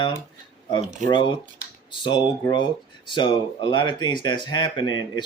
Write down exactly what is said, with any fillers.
of growth, soul growth. So a lot of things that's happening is